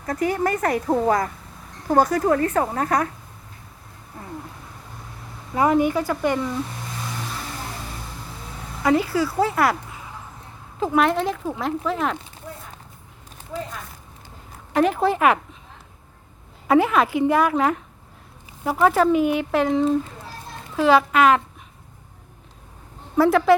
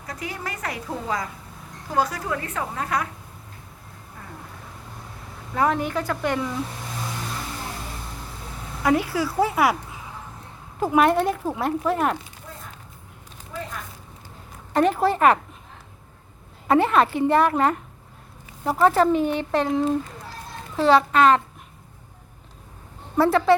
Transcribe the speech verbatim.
กะทิไม่ใส่ถั่วถั่วคือถั่วลิสงนะคะแล้วอันนี้ก็จะเป็นอันนี้คือกล้วยอัดถูกไหมเรียกถูกไหมกล้วยอัดกล้วยอัดกล้วยอัดอันนี้กล้วยอัดอันนี้หากินยากนะแล้วก็จะมีเป็นเผือกอัดมันจะเป็น